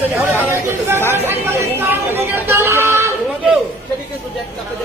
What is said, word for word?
সেটি কিন্তু